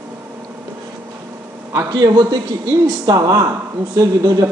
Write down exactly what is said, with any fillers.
Aqui eu vou ter que instalar um servidor de